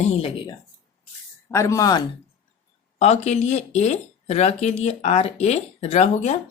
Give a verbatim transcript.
नहीं लगेगा। अरमान, अ के लिए ए, र के लिए आर ए, र हो गया।